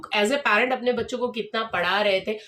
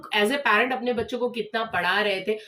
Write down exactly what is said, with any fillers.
as a parent अपने बच्चों को कितना पढ़ा रहे थे,